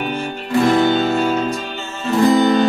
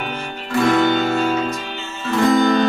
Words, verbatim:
(no speech)